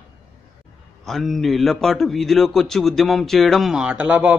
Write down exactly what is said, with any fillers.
అన్నేళ్ల పాటు వీధిలోకి వచ్చి ఉద్యమం చేయడం మాటలా బాబు?